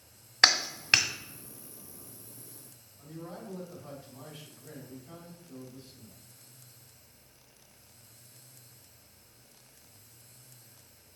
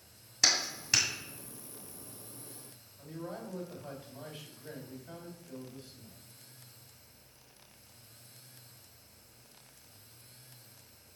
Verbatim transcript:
On the arrival at the hut, to my chagrin, we found it filled with snow.